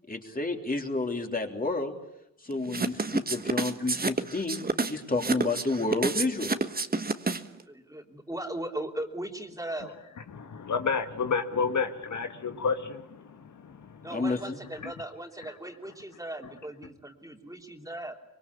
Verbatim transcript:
It said Israel is that world. So when you speak of John three sixteen, he's talking about the world of Israel. Which Israel? Mac, Mac, Mac, can I ask you a question? No, one, one second, brother, one second. Which Israel? Because he's confused. Which Israel?